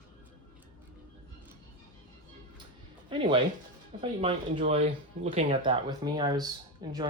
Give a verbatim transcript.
Anyway, I thought you might enjoy looking at that with me. I was enjoying